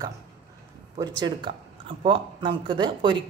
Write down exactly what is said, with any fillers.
പൊരിച്ചെടുക്കാം. അപ്പോൾ നമുക്കിത് പൊരിക്കാം.